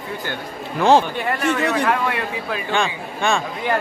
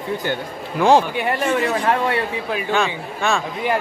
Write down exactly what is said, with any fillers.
future. No. Okay, hello everyone. How are you people doing? Ah, ah. We are